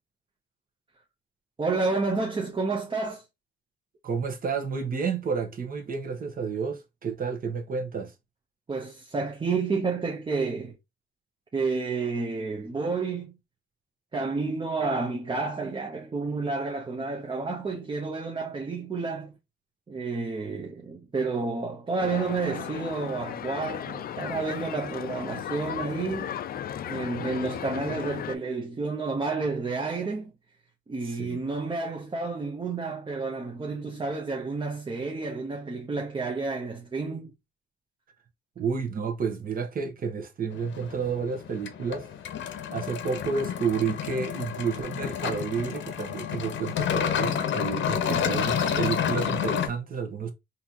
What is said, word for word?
Hola, buenas noches, ¿cómo estás? ¿Cómo estás? Muy bien, por aquí muy bien, gracias a Dios. ¿Qué tal? ¿Qué me cuentas? Pues aquí fíjate que, que voy camino a mi casa, ya que estuvo muy larga la jornada de trabajo y quiero ver una película, eh, pero todavía no me decido a cuál. Estaba viendo la programación ahí en, en los canales de televisión normales de aire y Sí. no me ha gustado ninguna, pero a lo mejor y tú sabes de alguna serie, alguna película que haya en streaming. Uy, no, pues mira que, que en Stream he encontrado varias películas. Hace poco descubrí que incluso en Mercado Libre, que también tengo cuenta por ahí, eh, encontré unas películas interesantes, algunos